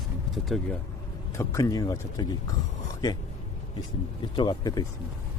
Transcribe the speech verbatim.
저쪽이가 더 큰 잉어가 저쪽이 크게 있습니다. 이쪽 앞에도 있습니다.